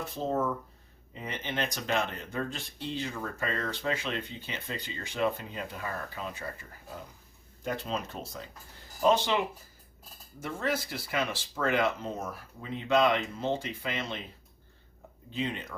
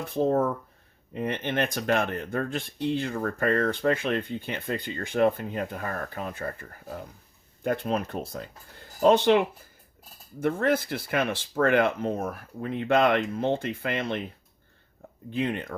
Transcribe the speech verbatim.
subfloor, and, and that's about it. They're just easier to repair, especially if you can't fix it yourself and you have to hire a contractor. Um, that's one cool thing. Also, the risk is kind of spread out more when you buy a multi-family unit or